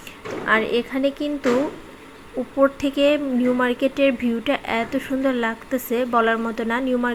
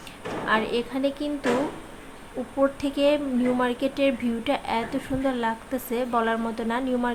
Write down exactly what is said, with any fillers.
আর এখানে কিন্তু উপর থেকে নিউ মার্কেটের ভিউটা এত সুন্দর লাগতেছে বলার মতো না। New market